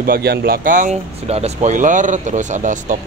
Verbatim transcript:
Di bagian belakang sudah ada spoiler, terus ada stop